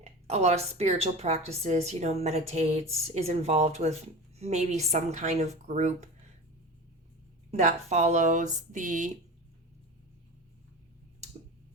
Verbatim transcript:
a lot of spiritual practices, you know, meditates, is involved with maybe some kind of group that follows the